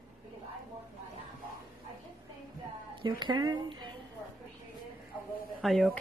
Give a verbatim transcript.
You okay? Are you okay?